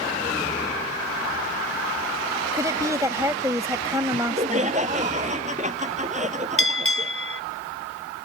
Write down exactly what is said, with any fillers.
Could it be that Hercules had come amongst them?